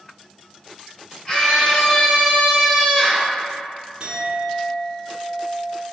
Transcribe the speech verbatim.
(no speech)